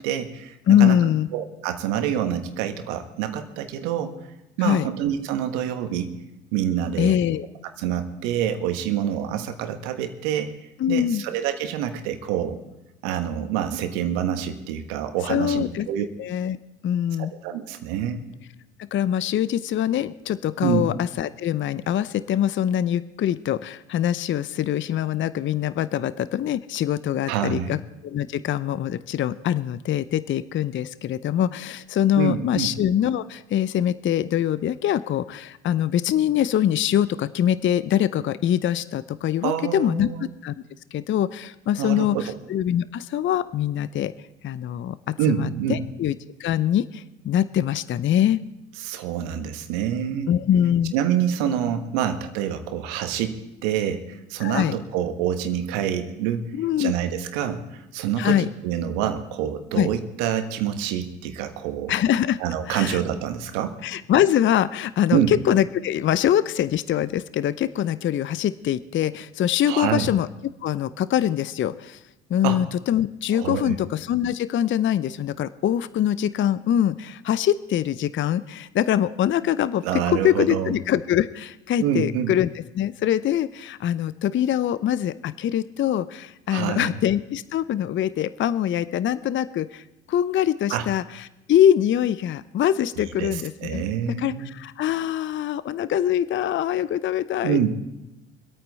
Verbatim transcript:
て、うなかなかん。こう集まるような機会とかなかったけど、まあ、ほんはい。とにその土曜日、みんなえでえ。集まって、美味しいものを朝から食べて、で、うん。それだけじゃなくて、こう、あの、まあ、世間話っていうか、お話そうですの共有ね。うされん。たんですね。だから、ま、終日はね、ちょっと顔をうん。朝出る前に合わせてもそんなにゆっくりと話をする暇もなく、みんなバタバタとね、仕事があったり、学はい。校の時間ももちろんあるので出ていくんですけれども、そうんの、ま、うん。週の、ええ、せめて土曜日だけはこう、あの、別にね、そういう風にしようとか決めて誰かが言い出したとかいうあわけでもなかっあ。たんですけど、ま、そなるのほど。土曜日の朝はみんなで、あの、うん集まってっていううん。時間になってましたね。そうなんですうね。ん。ちなみにその、まあ、例えばこう走って、その後はい。こうお家に帰るじゃうん。ないですか。そのはい。時っていうのは、こう、はい。どういった気持ちっていうか、こう、あの、感情だったんですか？まずは、あの、結構うん。な距離、ま、小学生にしてはですけど、結構な距離を走っていて、その集合場所もはい。結構、あの、かかるんですよ。うーん、とてあ、もじゅうごふんとかそんな時間じゃないんですよ。だから往復の時間うん、走っている時間、だからもうお腹がもうペなるコペコでとにほど。かく帰っうんうてくるんですん。ね。それで、あの、扉をまず開けると、あの、はい。電気ストーブの上でパンを焼いたなんとなくこんがりとしたあ。いい匂いがまずしてくるんでいいですすね。だから、ね。ああ、お腹空いた、早く食べたい。うん。